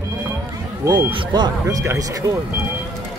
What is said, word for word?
Whoa, fuck, this guy's going.